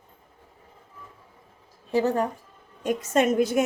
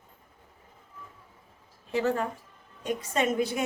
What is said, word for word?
हे बघा, एक सँडविच घ्यायचं